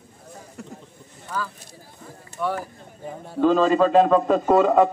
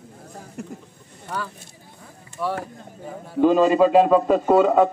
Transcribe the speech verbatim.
दोन वरी फटल्यान फक्त स्कोर